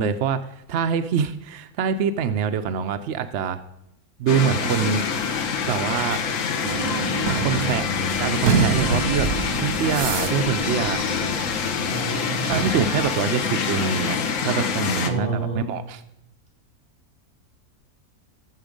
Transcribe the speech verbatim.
เลยเพราะว่าถ้าให้พี่ถ้าให้พี่แต่งแนวเดียวกับน้องอะพี่อาจจะดูเหมือนคนแต่ว่าคนแขกกลายเป็นคนแขกเลยเพราะพี่แบบเตี้ยพี่เป็นคนเตี้ยถ้าพี่สูงแค่แบบร้อยเจ็ดสิบเองถ้าแบบทำน่าจะแบบไม่เหมาะ